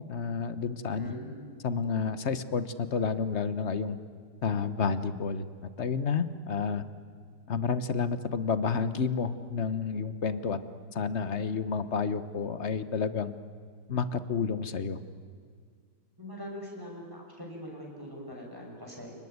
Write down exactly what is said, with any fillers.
Ah, dun sa ano, sa mga sa sports na 'to lalong-lalo na nga yung sa volleyball. At ayun na, ah, ah, maraming salamat sa pagbabahagi mo ng iyong kuwento at sana ay yung mga payo ko ay talagang makatulong sa'yo. Maraming salamat, actually malaking tulong talaga ano kasi